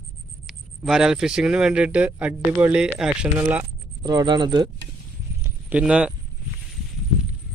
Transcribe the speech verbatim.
വരാൽ ഫിഷിങ്ങിന് വേണ്ടിയിട്ട് അടിപൊളി ആക്ഷനുള്ള റോഡാണിത്. പിന്നെ